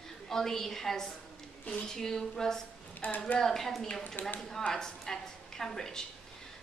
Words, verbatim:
Ollie has been to Royal, uh, Royal Academy of Dramatic Arts at Cambridge.